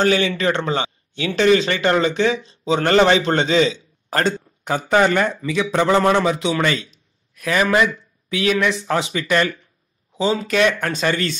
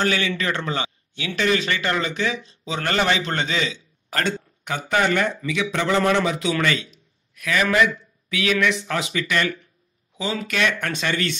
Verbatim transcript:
Online interview attend பண்ணலாம். Interview select ஆகிறவர்களுக்கு ஒரு நல்ல வாய்ப்பு உள்ளது. அடுத்து கத்தார்ல மிக பிரபலமான மருத்துவமனை Hemad BNS hospital home care and service